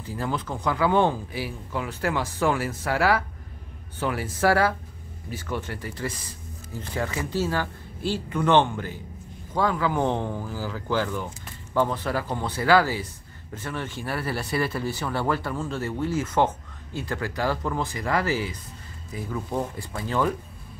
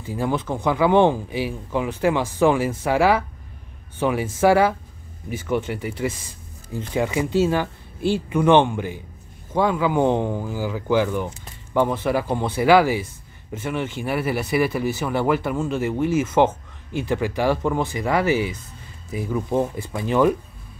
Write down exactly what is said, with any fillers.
Continuamos con Juan Ramón en, con los temas Son Lenzara, Son Lenzara, disco treinta y tres, industria argentina, y Tu Nombre. Juan Ramón, en el recuerdo. Vamos ahora con Mocedades, versiones originales de la serie de televisión La Vuelta al Mundo de Willy Fogg, interpretados por Mocedades, del grupo español